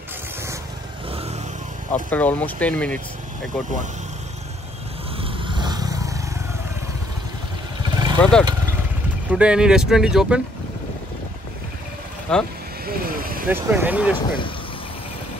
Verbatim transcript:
After almost ten minutes, I got one. Brother, today any restaurant is open? Huh? Restaurant, any restaurant?